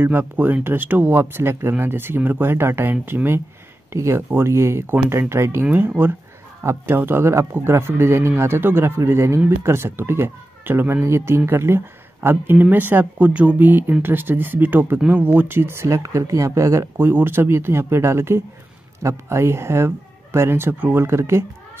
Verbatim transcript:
में आपको इंटरेस्ट हो वो आप सिलेक्ट करना, जैसे कि मेरे को है डाटा एंट्री में, ठीक है, और ये कंटेंट राइटिंग में, और आप चाहो तो अगर आपको ग्राफिक डिजाइनिंग आता है तो ग्राफिक डिजाइनिंग भी कर सकते हो, ठीक है। चलो मैंने ये तीन कर लिया। अब इनमें से आपको जो भी इंटरेस्ट है जिस भी टॉपिक में वो चीज़ सिलेक्ट करके यहाँ पे अगर कोई और सा भी है तो यहाँ पे डाल के आप आई हैव पेरेंट्स अप्रूवल करके